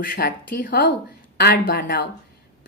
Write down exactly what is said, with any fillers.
স্বার্থী হও আর বানাও।